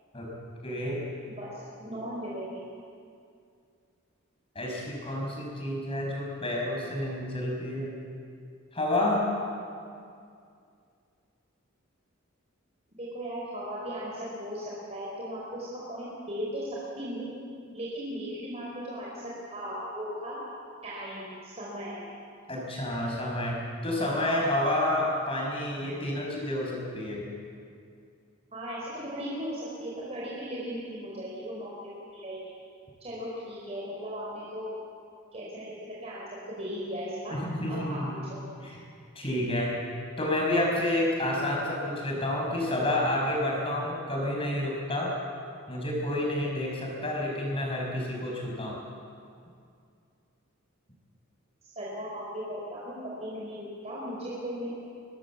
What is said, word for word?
Okay. बस, non living. ऐसी कौन सी चीज है जो पैरों से नहीं चलती है? हवा। देखो यार, हवा भी आंसर हो सकता है, तो मैं आपको इसका पॉइंट दे तो सकती हूँ, लेकिन मेरे दिमाग में जो आंसर था वो था टाइम, समय। अच्छा हाँ, समय। तो समय, हवा, पानी, ये तीनों चीजें हो सकती है। हाँ, ऐसे तो घड़ी भी हो सकती है, पर घड़ी फिर लिविंग नहीं हो जाएगी, वो नॉन लिविंग ही रहेगी। चलो ठीक है, मतलब आपने तो कैसे ना कैसे करके आंसर तो दे ही दिया इसका। अब आप पूछो। ठीक है। तो मैं भी आपसे एक आसान सा पूछ लेता हूँ कि सदा आगे बढ़ता हूँ, कभी नहीं रुकता, मुझे कोई नहीं देख सकता, लेकिन मैं हर किसी को छूता हूँ। सदा आगे बढ़ता हूँ, कभी नहीं रुकता, मुझे कोई नहीं